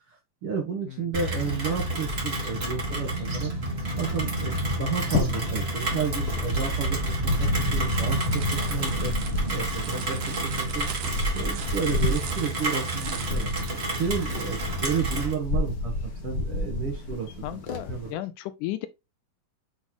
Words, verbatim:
Yani bunun için de, eee, ne yapıyorsun, eee, diye sorarsan bana bakalım, eee, daha fazla çalışıyorum. Her gün, eee, daha fazla fotoğraf çekiyorum. Daha profesyonel, eee, eee, fotoğraflar çekmek için, eee, böyle böyle sürekli uğraştığım bir şey var. Senin, eee, böyle durumların var mı kankam? Sen, eee, ne işle uğraşıyorsun? Kanka, Biraz yani çok iyi